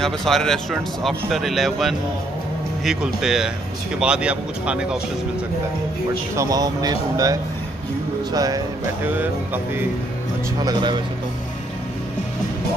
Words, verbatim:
यहाँ पे सारे रेस्टोरेंट्स आफ्टर इलेवन ही खुलते हैं, उसके बाद ही आपको कुछ खाने का ऑप्शन मिल सकता है। बट समाओ हमने ढूंढा है, अच्छा है, बैठे हुए काफ़ी अच्छा लग रहा है वैसे तो।